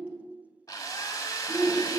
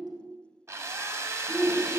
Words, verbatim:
(no speech)